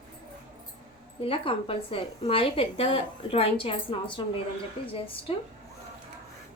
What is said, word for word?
ఇలా కంపల్సరీ, మరీ పెద్ద డ్రాయింగ్ చేయాల్సిన అవసరం లేదని చెప్పి జస్ట్